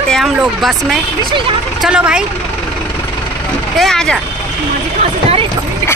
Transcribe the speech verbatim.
हम लोग बस में। चलो भाई, ए आजा।